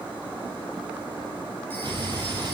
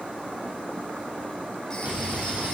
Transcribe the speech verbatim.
(no speech)